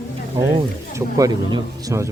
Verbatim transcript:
어우, 족발이군요.